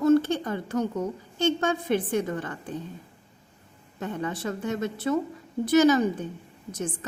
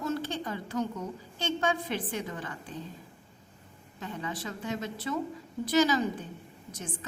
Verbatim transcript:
उनके अर्थों को एक बार फिर से दोहराते हैं। पहला शब्द है बच्चों जन्मदिन, जिसका